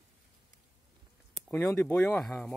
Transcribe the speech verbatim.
Cunhão de boi é uma rama.